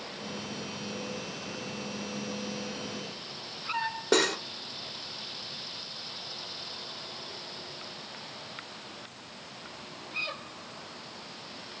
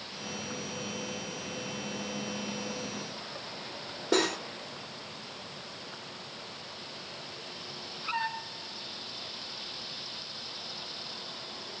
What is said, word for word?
(no speech)